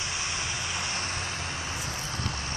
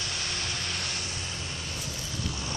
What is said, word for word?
(no speech)